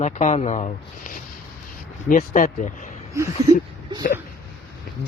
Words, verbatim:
на канал. Niestety.